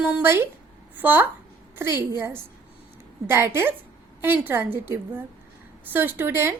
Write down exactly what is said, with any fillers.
Mumbai for three years. That is intransitive verb. So student,